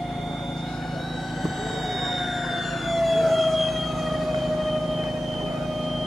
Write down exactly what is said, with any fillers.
(no speech)